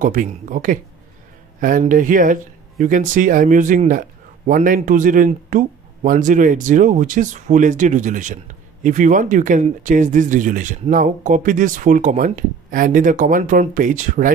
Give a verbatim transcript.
copying. Okay, and here you can see I am using nineteen twenty into ten eighty, which is full H D resolution. If you want, you can change this resolution. Now copy this full command, and in the command prompt page, right